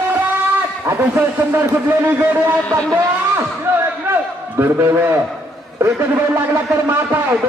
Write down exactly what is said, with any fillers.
अतिशय सुंदर सुटलेली जोडी आहे. दुर्दैव एकच बैल लागला तर माफ आहे.